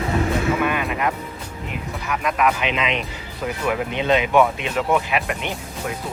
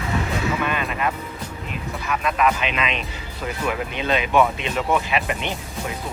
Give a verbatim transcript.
เปิดเข้ามานะครับนี่สภาพหน้าตาภายในสวยๆแบบนี้เลยเบาะตีนโลโก้แคทแบบนี้สวยๆ